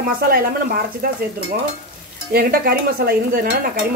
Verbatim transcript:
மசாலா எல்லாமே நம்ம அரைச்சி தான் சேர்த்துருக்கோம். என்கிட்ட கறி மசாலா இருந்ததுனால நான் கறி